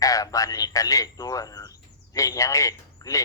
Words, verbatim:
เออบ้านนี้ก็เลขตัวเลขยังเลขเลข